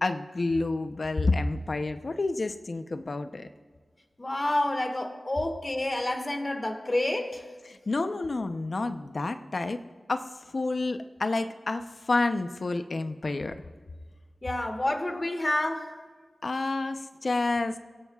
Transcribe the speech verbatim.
A global empire. What do you just think about it? Wow, like a, okay, Alexander the Great. No, no, no, not that type. A full, uh, like a fun full empire. Yeah, what would we have? Uh, just